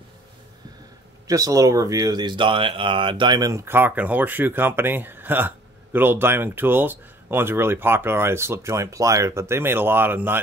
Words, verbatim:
Just a little review of these di uh, Diamond Cock and Horseshoe Company. Good old Diamond tools. The ones who really popularized slip joint pliers, but they made a lot of nice